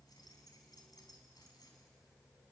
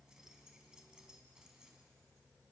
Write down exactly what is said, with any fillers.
(no speech)